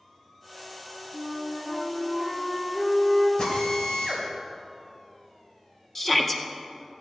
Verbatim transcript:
Shit!